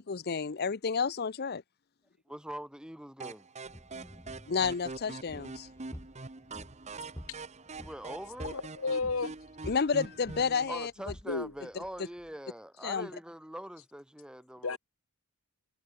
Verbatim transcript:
Eagles game. Everything else on track. What's wrong with the Eagles game? Not enough touchdowns. We're over? Oh. Remember the, the bet I had? Oh, the touchdown bet. The, the, oh, the, yeah. The I didn't bet. even notice that you had them.